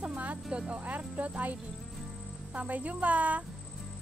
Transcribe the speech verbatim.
semat dot o r dot i d. Sampai jumpa!